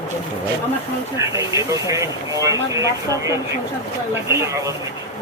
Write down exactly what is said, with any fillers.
আমার সংসার চাই, আমার বাচ্চা সংসার লাগবে না।